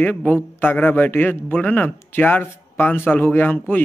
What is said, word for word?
ये बहुत तगड़ा बैटरी है, बोल रहे ना चार पाँच साल हो गया हमको।